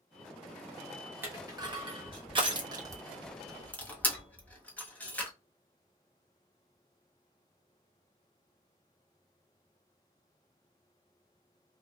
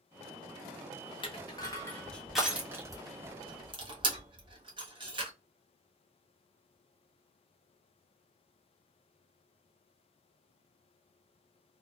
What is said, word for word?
(no speech)